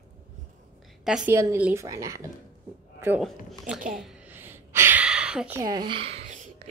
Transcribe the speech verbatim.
That's the only leaf I know how to draw. Okay. Okay.